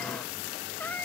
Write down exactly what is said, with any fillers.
(no speech)